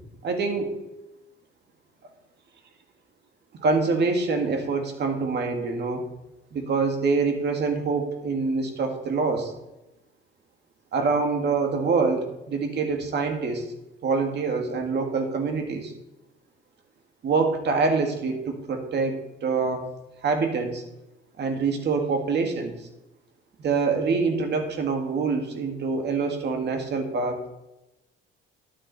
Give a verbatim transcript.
I think conservation efforts come to mind, you know, because they represent hope in midst of the loss. Around uh, the world, dedicated scientists, volunteers, and local communities work tirelessly to protect uh, habitats and restore populations. The reintroduction of wolves into Yellowstone National Park